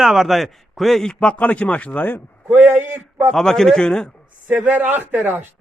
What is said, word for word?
Ne var dayı? Köye ilk bakkalı kim açtı dayı? Köye ilk bakkalı Habakini köyüne. Sefer Akder açtı.